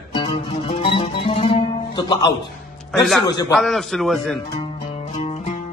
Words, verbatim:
تطلع اوت نفس الوزن على نفس الوزن.